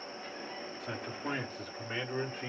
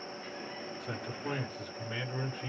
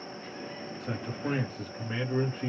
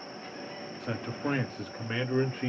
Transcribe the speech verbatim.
Sent to France as Commander-in-Chief.